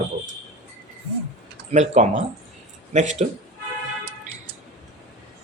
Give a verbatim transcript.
ಆಮೇಲೆ ಕಾಮ. ನೆಕ್ಸ್ಟು